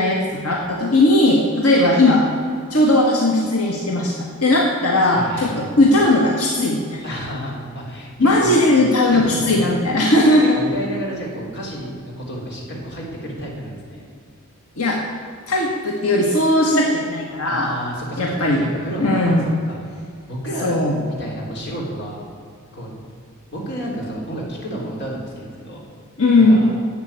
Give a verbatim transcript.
ですが時に、例えば今ちょうど私も失恋してましたってなったら、ちょっと歌うのがきついみたいな、マジで歌うのきついなみたいな。歌詞のことがしっかりと入ってくるタイプなんですね。いや、タイプっていうよりそうしなきゃいけないから、やっぱり。僕らみたいな素人はこう、僕なんかその音楽聴くのも歌うの好きですけど、うん、